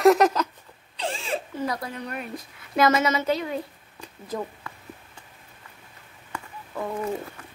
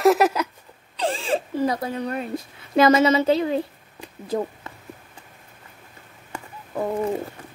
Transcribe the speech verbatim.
Nako naman. Mayaman naman kayo eh. Joke. Oh.